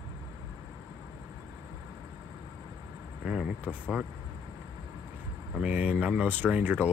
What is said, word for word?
Man, what the fuck? I mean, I'm no stranger to